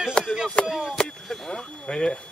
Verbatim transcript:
ce garçon.